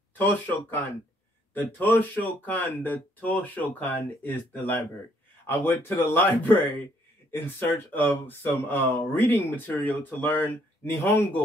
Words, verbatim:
Toshokan. The Toshokan, the Toshokan is the library. I went to the library in search of some uh, reading material to learn Nihongo.